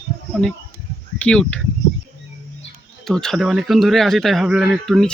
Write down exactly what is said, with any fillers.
অনেক কিউট। তো ছাদে অনেকক্ষণ ধরে আছি, তাই ভাবলাম একটু নিচে